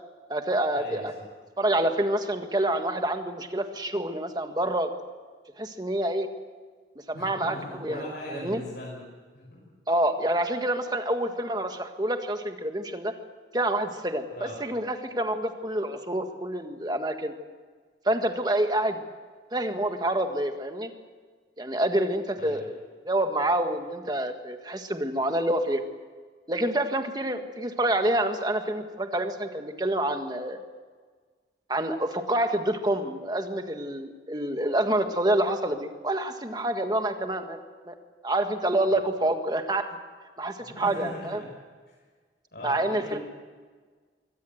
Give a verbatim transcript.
هت- هت- ايوه. هتتفرج على فيلم مثلا بيتكلم عن واحد عنده مشكله في الشغل مثلا بره، مش هتحس ان هي ايه، مسمعه معاك ولا يعني، حاجه فاهمني؟ بالنسبه لنا. اه يعني عشان كده مثلا اول فيلم انا رشحته لك شاوشنك ريديمشن ده كان عن واحد السجن، اه. فالسجن ده فكره موجوده في كل العصور في كل الاماكن، فانت بتبقى ايه قاعد فاهم هو بيتعرض لايه، فاهمني؟ يعني قادر ان انت ت- ايوه. تجاوب معاه وان انت ت- تحس بالمعاناه اللي هو فيها. لكن في افلام كتير تيجي تتفرج عليها، يعني مثلا انا فيلم اتفرجت عليه مثلا كان بيتكلم عن عن فقاعه الدوت كوم، ازمه ال... ال... الازمه الاقتصاديه اللي حصلت دي، ولا حسيت بحاجه، اللي هو ما تمام ما... ما... عارف انت اللي هو الله يكون في عمق عارف، ما حسيتش بحاجه يعني، فاهم؟ مع اه. ان الفيلم